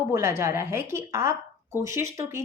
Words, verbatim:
बोला जा रहा है कि आप कोशिश तो कीजिए